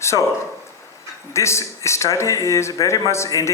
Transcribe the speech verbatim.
So this study is very much indicative